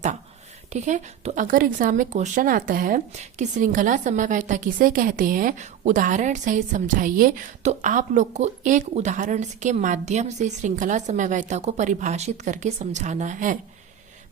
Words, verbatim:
था। ठीक है, तो अगर एग्जाम में क्वेश्चन आता है कि श्रृंखला समवायिता किसे कहते हैं, उदाहरण सहित समझाइए, तो आप लोग को एक उदाहरण के माध्यम से श्रृंखला समवायिता को परिभाषित करके समझाना है।